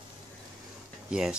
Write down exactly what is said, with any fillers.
Yes.